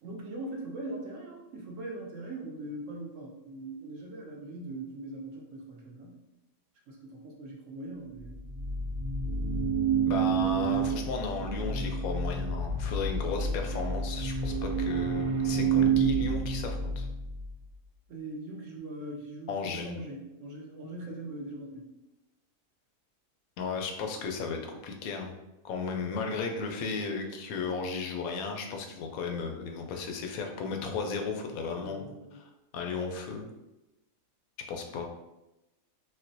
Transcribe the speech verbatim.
Donc Lyon, en fait, il ne faut pas les enterrer, hein. Il ne faut pas les enterrer. On n'est pas, enfin, on n'est jamais à l'abri d'une mésaventure peut être avec la plate. Je sais pas ce que tu en penses, moi j'y crois moyen. Mais... Bah, franchement, non, Lyon, j'y crois moyen. Il faudrait une grosse performance. Je pense pas que. C'est contre qui Lyon qui s'affronte? Et Lyon qui joue, euh, qui joue contre Angers. Angers. Angers, Angers treizième euh, déjà maintenu. Ouais, je pense que ça va être compliqué, hein. Quand même, malgré que le fait euh, que Angers joue rien, je pense qu'ils vont quand même, euh, ils vont pas se laisser faire. Pour mettre trois zéro, faudrait vraiment un Lyon en feu. Je pense pas.